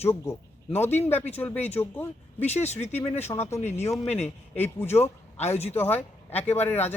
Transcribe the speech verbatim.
যজ্ঞ। নদিন ব্যাপী চলবে এই যজ্ঞ। বিশেষ রীতি মেনে, সনাতনী নিয়ম মেনে এই পুজো আয়োজিত হয়। একেবারে রাজা